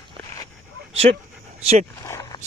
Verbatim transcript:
Sit, sit.